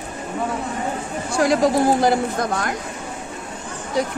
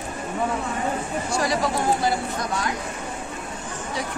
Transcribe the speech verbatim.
Şöyle baba mumlarımız da var.